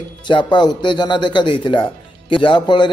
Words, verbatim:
चापा उत्तेजना देखा देइथिला कि जा फल